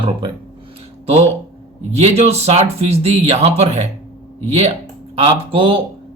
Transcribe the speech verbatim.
रुपए। तो ये जो साठ फीसदी यहाँ पर है, ये आपको